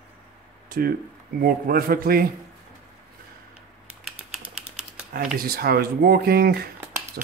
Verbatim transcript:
to work perfectly. And this is how it's working. Just